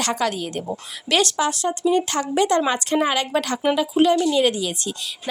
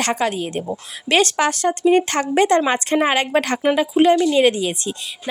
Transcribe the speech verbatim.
ঢাকা দিয়ে দেব। বেশ পাঁচ সাত মিনিট থাকবে, তার মাঝখানে আর একবার ঢাকনাটা খুলে আমি নেড়ে দিয়েছি।